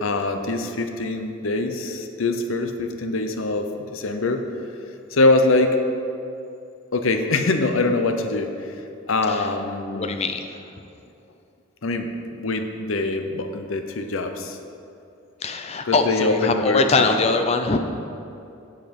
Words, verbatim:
uh, these fifteen days, these first fifteen days of December. So I was like, okay, no, I don't know what to do. What do you Um, mean? I mean, with the the two jobs because Oh, they so you have offer overtime on the other one?